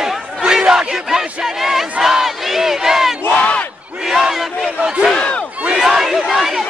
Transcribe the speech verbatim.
Fleet occupation is not leaving. One, we are the people. Two, we are united.